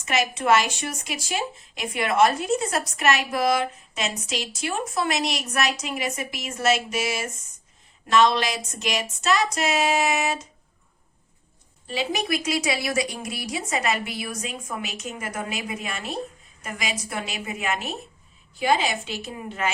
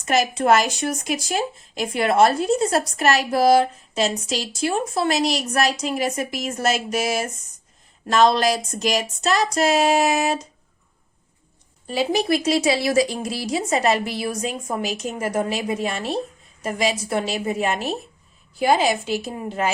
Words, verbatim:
Subscribe to Aishu's Kitchen. If you're already the subscriber, then stay tuned for many exciting recipes like this. Now let's get started. Let me quickly tell you the ingredients that I'll be using for making the donne biryani, the veg donne biryani. Here I have taken rice.